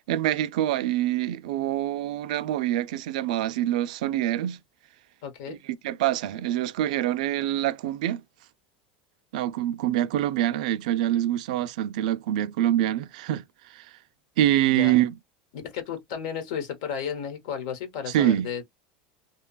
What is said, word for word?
En México ahí hubo una movida que se llamaba así los sonideros. Ok. ¿Y qué pasa? Ellos cogieron el- la cumbia, la cum- cumbia colombiana, de hecho allá les gusta bastante la cumbia colombiana. Ya. Y Y es que tú también estuviste por ahí en México, algo así, para saber sí, de...